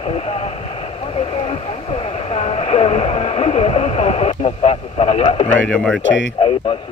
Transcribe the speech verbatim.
Radio M R T.